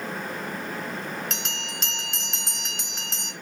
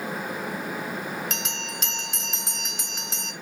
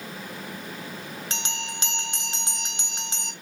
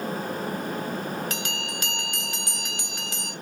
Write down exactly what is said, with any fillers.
(no speech)